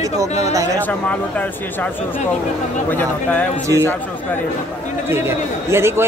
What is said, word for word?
जैसा माल होता है उसी हिसाब से उसका वजन होता है, उसी हिसाब से उसका रेट होता है। ठीक है, यदि कोई